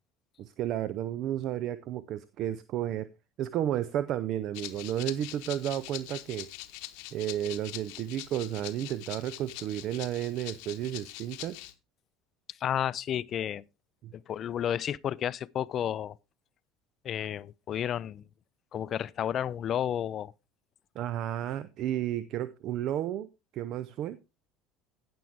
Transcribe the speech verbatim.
Es que la verdad uno no sabría como que es que escoger. Es como esta también, amigo. No sé si tú te has dado cuenta que eh, los científicos han intentado reconstruir el A D N de especies extintas. Ah, sí, que po- lo decís porque hace poco eh, pudieron como que restaurar un lobo. Ajá, y creo que un lobo, ¿qué más fue?